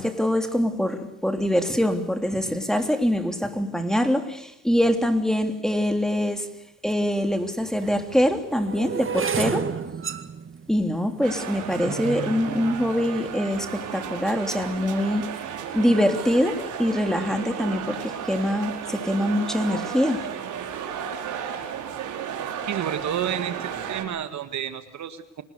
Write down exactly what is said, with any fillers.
que todo es como por, por diversión, por desestresarse, y me gusta acompañarlo. Y él también, él es, eh, le gusta ser de arquero también, de portero. Y no, pues me parece un, un hobby eh, espectacular, o sea, muy divertido y relajante también, porque quema, se quema mucha energía. Y sobre todo en este tema donde nosotros